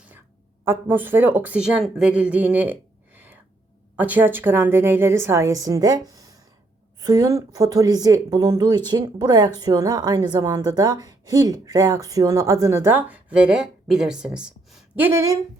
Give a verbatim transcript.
atmosfere oksijen verildiğini açığa çıkaran deneyleri sayesinde suyun fotolizi bulunduğu için bu reaksiyona aynı zamanda da Hill reaksiyonu adını da verebilirsiniz. Gelelim